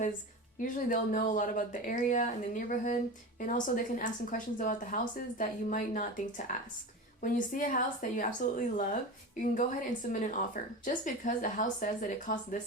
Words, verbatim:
because usually they'll know a lot about the area and the neighborhood, and also they can ask some questions about the houses that you might not think to ask. When you see a house that you absolutely love, you can go ahead and submit an offer. Just because the house says that it costs this